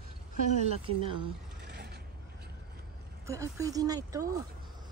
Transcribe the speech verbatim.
Lalaki na oh. Ay, pwede na ito.